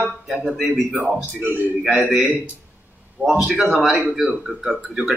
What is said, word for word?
क्या करते हैं, बीच में ऑब्स्टिकल दे दिखाए थे। वो ऑब्स्टिकल हमारी जो